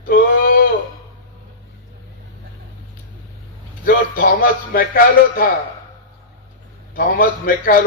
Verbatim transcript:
तो जो थॉमस मैकालो था, थॉमस मैकालो